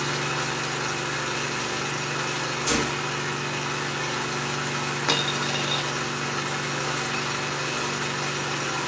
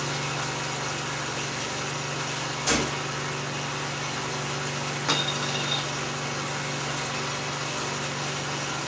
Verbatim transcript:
(no speech)